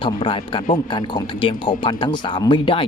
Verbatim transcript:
ทำลายการป้องกันของตะเกียงเผ่าพันธุ์ทั้งสามไม่ได้